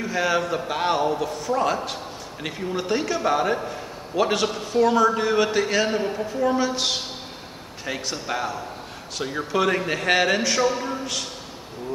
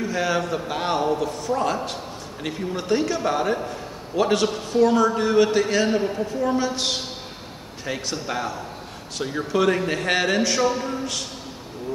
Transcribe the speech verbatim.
You have the bow, the front, and if you want to think about it, what does a performer do at the end of a performance? Takes a bow. So you're putting the head and shoulders